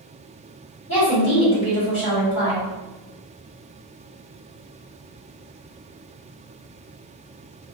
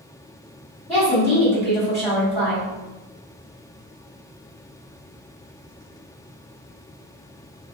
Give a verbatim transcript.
Yes, indeed, the beautiful shell replied.